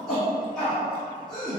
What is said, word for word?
(no speech)